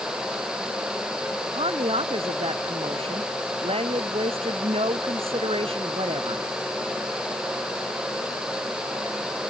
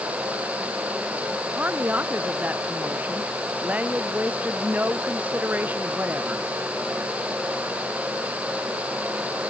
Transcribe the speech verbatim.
On the authors of that promotion, Lanyard wasted no consideration whatever.